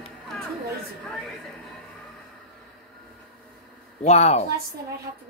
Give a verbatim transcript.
I'm too lazy. Wow. Plus, then I'd have to